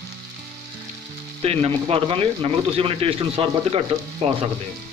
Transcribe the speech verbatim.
ਤੇ ਨਮਕ ਪਾ ਦੇਵਾਂਗੇ। ਨਮਕ ਤੁਸੀਂ ਆਪਣੇ ਟੇਸਟ ਅਨੁਸਾਰ ਵੱਧ ਘੱਟ ਪਾ ਸਕਦੇ ਹੋ।